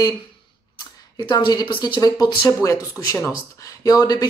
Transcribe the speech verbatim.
jak to mám říct, kdy prostě člověk potřebuje tu zkušenost. Jo, kdybych